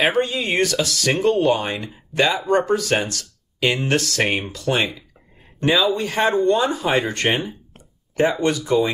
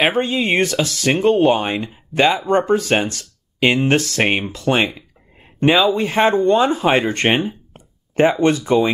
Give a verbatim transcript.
whenever you use a single line, that represents in the same plane. Now we had one hydrogen that was going